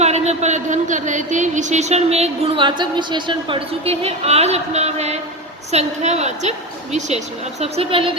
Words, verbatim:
बारे में पर अध्ययन कर रहे थे। विशेषण में गुणवाचक विशेषण पढ़ चुके हैं। आज अपना है संख्यावाचक विशेषण। अब सबसे पहले